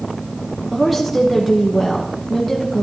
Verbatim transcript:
The horses did their duty well. No difficulty